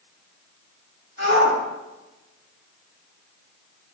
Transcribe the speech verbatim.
(no speech)